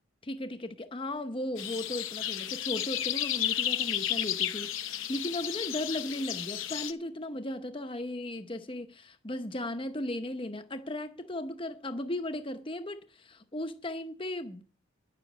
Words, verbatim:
ठीक है, ठीक है, ठीक है। हाँ, वो वो तो इतना फेमस है, छोटे होते ना मैं मम्मी के साथ हमेशा लेती थी। लेकिन अब ना डर लगने लग गया, पहले तो इतना मजा आता था, हाय जैसे बस जाना है तो लेना ही लेना है। अट्रैक्ट तो अब कर अब भी बड़े करते हैं, बट उस टाइम पे